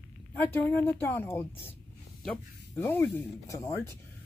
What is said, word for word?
Not doing a McDonald's. Yep, as always tonight.